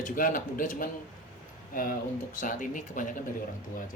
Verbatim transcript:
juga anak muda, cuman uh, untuk saat ini kebanyakan dari orang tua.